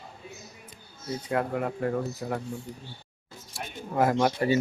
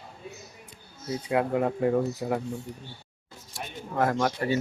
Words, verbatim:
એ છે આગળ આપણે રોહિશાળા મંદિર આ માતાજી